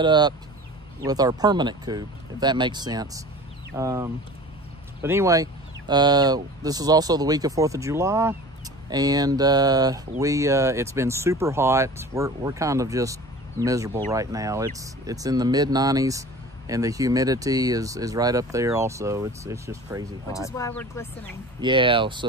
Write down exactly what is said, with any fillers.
up with our permanent coop, if that makes sense. Um, but anyway, uh, this is also the week of fourth of July, and uh, we uh, it's been super hot. We're, we're kind of just miserable right now. It's it's in the mid nineties, and the humidity is is right up there also. It's it's just crazy hot. Which is why we're glistening. Yeah. So